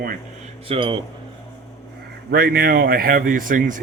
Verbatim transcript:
point. So right now I have these things